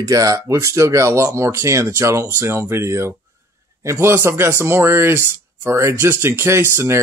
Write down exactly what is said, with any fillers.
got, we've still got a lot more can that y'all don't see on video. And plus, I've got some more areas for a just in case scenario.